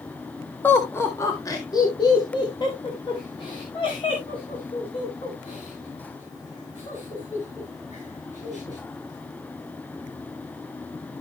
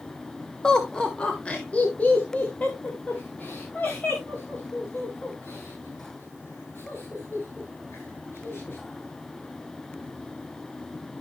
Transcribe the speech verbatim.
(no speech)